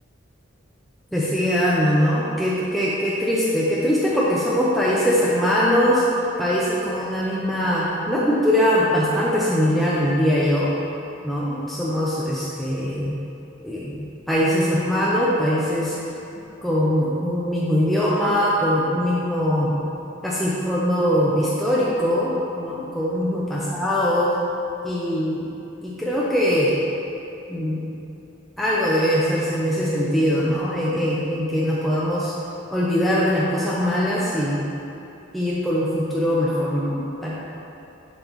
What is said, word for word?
Te sigue dando, ¿no? Qué, qué, qué triste, qué triste porque somos países hermanos, países con una misma, una cultura bastante similar, diría yo, ¿no? Somos este, eh, países hermanos, países con un mismo idioma, con un mismo casi fondo histórico, ¿no? Con un mismo pasado y, y creo que mm, algo debe hacerse en ese sentido, ¿no? En, en- en que nos podamos olvidar de las cosas malas y, y ir por un futuro mejor, ¿no?